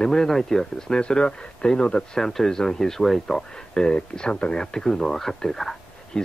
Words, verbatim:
眠れないというわけですね。それは They know that Santa is on his way と、えー、サンタがやってくるのを分かってるから。